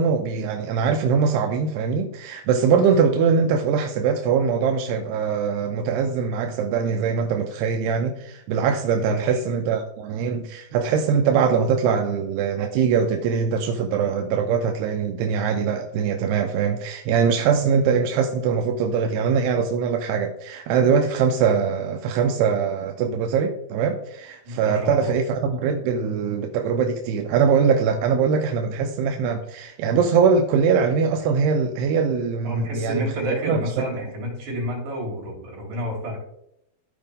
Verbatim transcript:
هُم بي يعني أنا عارف إن هُم صعبين فاهمني، بس برضه أنت بتقول إن أنت في أولى حاسبات، فهو الموضوع مش هيبقى متأزم معاك صدّقني زي ما أنت متخيّل يعني، بالعكس ده أنت هتحس إن أنت يعني إيه، هتحس إن أنت بعد لمّا تطلع النتيجة وتبتدي إن أنت تشوف الدر الدرجات هتلاقي إن الدنيا عادي لأ، الدنيا تمام فاهم، يعني مش حاسس إن أنت إيه، مش حاسس إن أنت المفروض تضغط، يعني أنا إيه أصل أقول لك حاجة، أنا دلوقتي في خمسة في خمسة طِب بيطري تمام، ما فبتاع شاء ده الله. فإيه، فأنا مرّيت بال بالتجربة دي كتير، أنا باقول لك لأ، أنا باقول لك إحنا بنحس إن إحنا يعني بُص، هو الكلية العلمية أصلًا هي ال هي ال آه، م تحس يعني إن أنت داخل مخلّيانا مثلًا نشتغل. احتمال تشيل المادة ورب ربنا يوفقك.